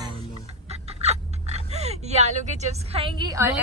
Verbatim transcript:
ये आलू के चिप्स खाएंगी और